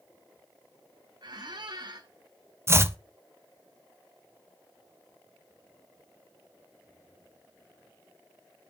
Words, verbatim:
(no speech)